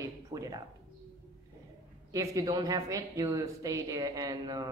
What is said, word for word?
put it up. If you don't have it, you stay there and uh,